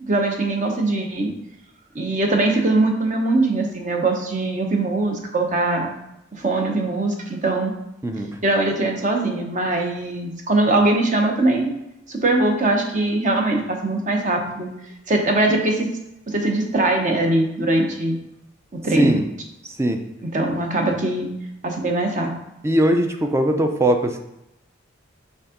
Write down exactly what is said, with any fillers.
geralmente ninguém gosta de ir. E eu também fico muito no meu mundinho, assim, né? Eu gosto de ouvir música, colocar o fone, ouvir música, então uhum. geralmente eu treino sozinha. Mas quando alguém me chama, eu também super vou, porque eu acho que realmente passa muito mais rápido. Você, na verdade é porque se, você se distrai, né, ali durante o treino. Sim, sim. Então acaba que passa bem mais rápido. E hoje, tipo, qual que é o teu foco, assim?